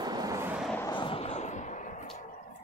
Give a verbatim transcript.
(no speech)